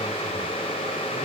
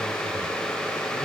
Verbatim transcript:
(no speech)